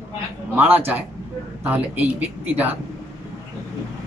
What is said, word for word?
মারা যায় তাহলে এই ব্যক্তিটা